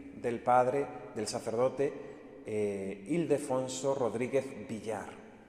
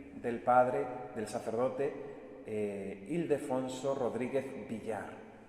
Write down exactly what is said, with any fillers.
del padre del sacerdote eh, Ildefonso Rodríguez Villar.